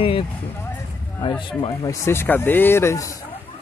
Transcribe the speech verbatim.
Mais, mais, mais seis cadeiras.